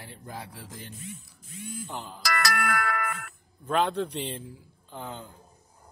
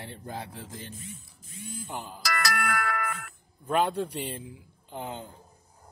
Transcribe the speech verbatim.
it rather than uh, rather than uh,